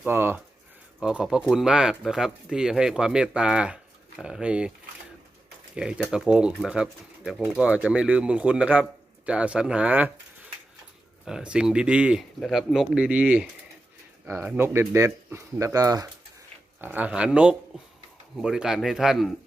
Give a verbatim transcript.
ก็ขอขอบพระคุณมากนะครับที่ให้ความเมตตาให้แก่จักรพงศ์นะครับจักรพงศ์ก็จะไม่ลืมบุญคุณนะครับจะสรรหาสิ่งดีๆนะครับนกดีๆนกเด็ดๆแล้วก็อาหารนกบริการให้ท่าน